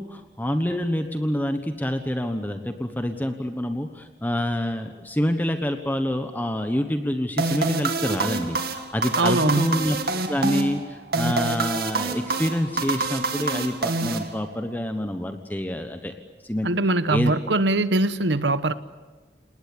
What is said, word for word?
ఆన్‌లైన్‌లో నేర్చుకున్న దానికి చాలా తేడా ఉంటది. అంటే ఇప్పుడు ఫర్ ఎగ్జాంపుల్ మనము ఆహ్, సిమెంట్ ఎలా కలపాలో ఆహ్, యూట్యూబ్‌లో చూసి సిమెంట్ కలిపితే రాదండి. అది కలుపుతూ అవునవును. ఉన్నప్పుడు దాన్ని ఆహ్, ఎక్స్‌పీరియన్స్ చేసినప్పుడే అది ప మనం ప్రాపర్‌గా మనం వర్క్ చేయ అంటే సిమెంట్ అంటే మనకు ఆ ఏది వర్క్ అనేది తెలుస్తుంది ప్రాపర్.